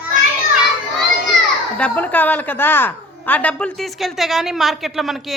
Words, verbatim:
డబ్బులు కావాలి కదా, ఆ డబ్బులు తీసుకెళ్తే కానీ మార్కెట్లో మనకి